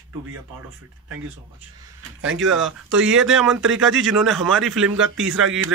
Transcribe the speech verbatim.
to be a part of it. Thank you so much. Thank you दादा। तो ये थे अमन त्रिका जी जिन्होंने हमारी फिल्म का तीसरा गीत